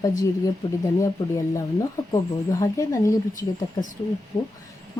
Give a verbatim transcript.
ಜೀರಿಗೆ ಪುಡಿ, ಧನಿಯಾ ಪುಡಿ ಎಲ್ಲವನ್ನು ಹಾಕ್ಕೋಬೋದು. ಹಾಗೆ ನನಗೆ ರುಚಿಗೆ ತಕ್ಕಷ್ಟು ಉಪ್ಪು